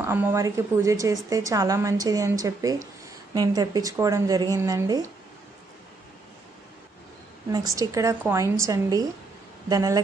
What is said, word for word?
అమ్మవారికి పూజ చేస్తే చాలా మంచిది అని చెప్పి నేను తెప్పించుకోవడం జరిగిందండి. నెక్స్ట్ ఇక్కడ కాయిన్స్ అండి, ధనలక్ష్మి